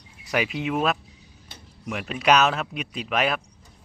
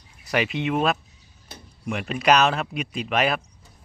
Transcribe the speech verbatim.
ใส่ พี ยู ครับเหมือนเป็นกาวนะครับยึดติดไว้ครับ